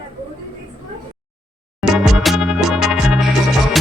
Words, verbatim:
(no speech)